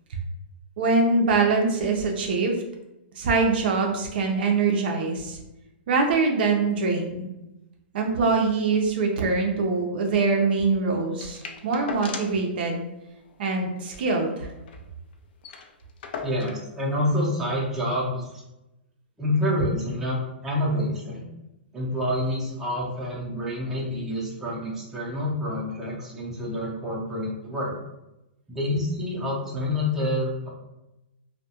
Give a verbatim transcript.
When balance is achieved, side jobs can energize rather than drain. Employees return to their main roles more motivated and skilled. Yes, and also side jobs encourage inno- innovation. Employees often bring ideas from external projects into their corporate work. They see alternative